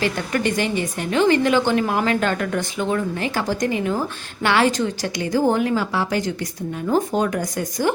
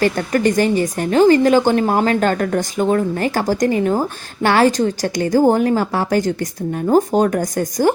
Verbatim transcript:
పెట్టేటట్టు design చేశాను. ఇందులో కొన్ని మామ్ అండ్ డాటర్ డ్రెస్లు కూడా ఉన్నాయి, కాకపోతే నేను నావి చూపించట్లేదు, ఓన్లీ మా పాపయ్య చూపిస్తున్నాను. Four dresses